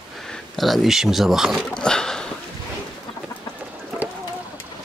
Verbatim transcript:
Hele bir işimize bakalım.